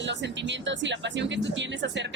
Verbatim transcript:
los sentimientos y la pasión que tú tienes acerca